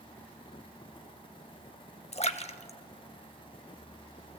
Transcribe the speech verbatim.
(no speech)